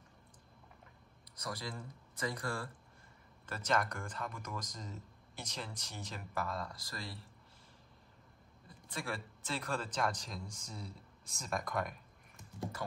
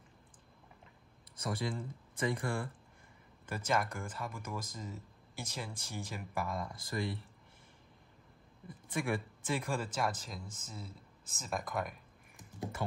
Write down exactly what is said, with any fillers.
首先这一颗的价格差不多是一千七、一千八啦，所以这个这一颗的价钱是四百块。